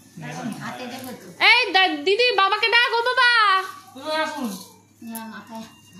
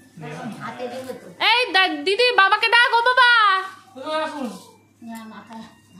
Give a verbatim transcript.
এই দিদি বাবাকে ডাকো বাবা।